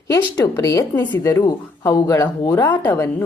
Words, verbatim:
ಎಷ್ಟು ಪ್ರಯತ್ನಿಸಿದರೂ ಅವುಗಳ ಹೋರಾಟವನ್ನು